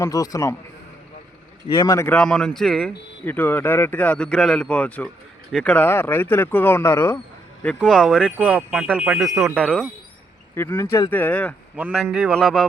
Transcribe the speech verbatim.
మనం చూస్తున్నాం ఏమని గ్రామం నుంచి ఇటు డైరెక్ట్గా దుగ్గిరాలు వెళ్ళిపోవచ్చు. ఇక్కడ రైతులు ఎక్కువగా ఉన్నారు, ఎక్కువ వరి ఎక్కువ పంటలు పండిస్తూ ఉంటారు. ఇటు నుంచి వెళ్తే మున్నంగి వల్లాబాబు